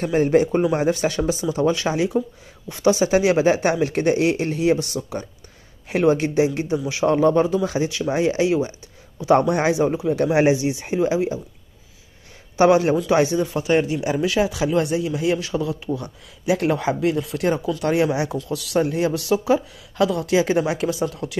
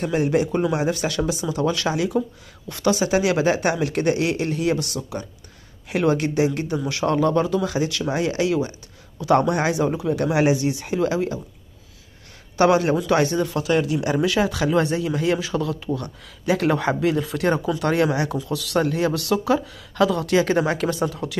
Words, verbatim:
كمل الباقي كله مع نفسي عشان بس ما اطولش عليكم. وفي طاسه تانية بدات اعمل كده ايه اللي هي بالسكر، حلوه جدا جدا ما شاء الله، برده ما خدتش معايا اي وقت، وطعمها عايزه اقول لكم يا جماعه لذيذ حلو قوي قوي. طبعا لو انتوا عايزين الفطاير دي مقرمشه هتخلوها زي ما هي مش هتغطوها، لكن لو حابين الفطيره تكون طريه معاكم خصوصا اللي هي بالسكر هتغطيها كده معاكي، مثلا تحطيها